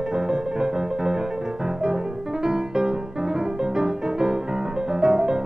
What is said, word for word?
(no speech)